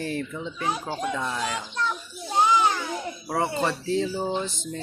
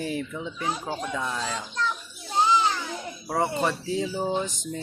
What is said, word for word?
Philippine crocodile. Crocodilus